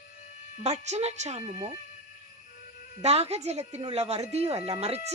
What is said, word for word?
ഭക്ഷണക്ഷാമമോ ദാഹജലത്തിനുള്ള വറുതിയോ അല്ല, മറിച്ച്